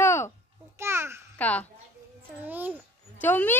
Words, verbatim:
का चाउमीन